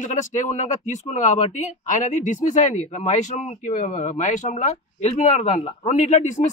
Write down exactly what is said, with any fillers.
ఎందుకంటే స్టే ఉన్నాక తీసుకున్నా కాబట్టి ఆయనది డిస్మిస్ అయింది. మహేశ్వరం మహేశ్వరంలో ఎల్బీనగర్ దాంట్లో రెండిట్లా డిస్మిస్